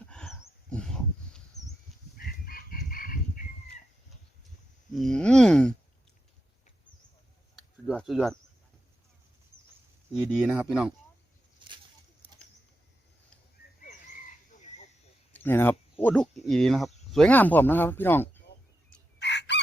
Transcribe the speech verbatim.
อืมสุดยอดสุดยอดดีดีนะครับพี่น้องนี่นะครับโอ้ดุกอีดีนะครับสวยงามพร้อมนะครับพี่น้อง